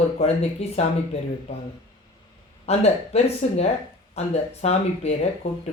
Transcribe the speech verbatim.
ஒரு குழந்தைக்கு சாமி பேர் வைப்பாங்க. அந்த பெருசுங்க அந்த சாமி பேரை கூப்பிட்டு